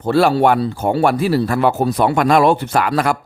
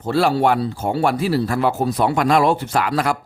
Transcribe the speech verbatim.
ผลรางวัลของวันที่หนึ่งธันวาคมสองพันห้าร้อยหกสิบสามนะครับ